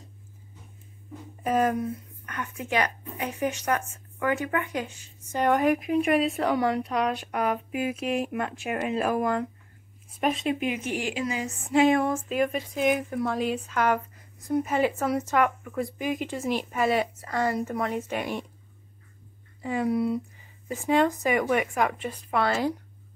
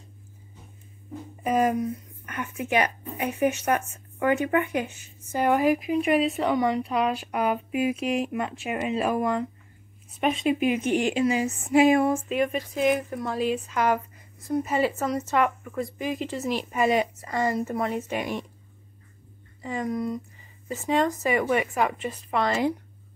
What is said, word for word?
um, I have to get a fish that's already brackish. So I hope you enjoy this little montage of Boogie, Macho and Little One. Especially Boogie eating those snails. The other two, the mollies, have some pellets on the top because Boogie doesn't eat pellets and the mollies don't eat um, the snails, so it works out just fine.